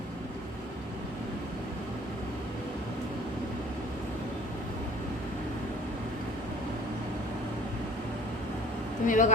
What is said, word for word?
तुम्ही बघा